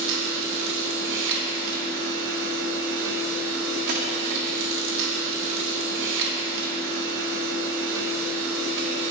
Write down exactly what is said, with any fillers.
(no speech)